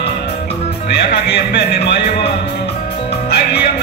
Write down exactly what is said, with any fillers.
Reaka kiembe ni maiwa. Ai